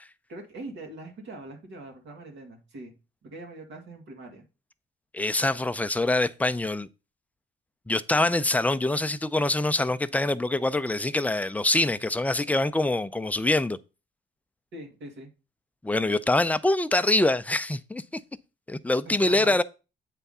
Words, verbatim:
Creo que, ey, de- la he escuchado, la he escuchado, la profesora Marilena, sí, porque ella me dio clases en primaria. Esa profesora de español, yo estaba en el salón, yo no sé si tú conoces unos salón que están en el bloque cuatro que le dicen que la- los cines, que son así que van como, como subiendo. Sí, sí, sí. Bueno, yo estaba en la punta arriba, en la última hilera.